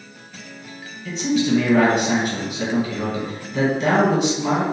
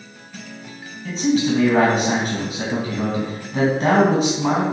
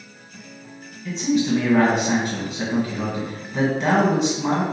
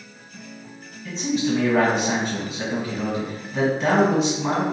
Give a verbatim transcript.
It seems to me rather essential, so don't you note it, that Tao would smile